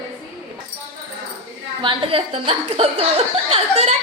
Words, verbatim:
వంట చేస్తుందా?